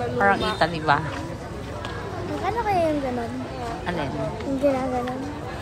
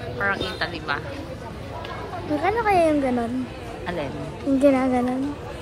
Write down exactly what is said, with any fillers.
Parang Italy ba? Ano kaya yung ganun? Alin? Yung ginaganon.